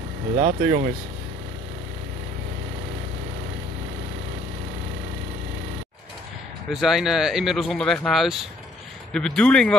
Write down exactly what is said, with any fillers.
Later jongens. We zijn uh, inmiddels onderweg naar huis. De bedoeling was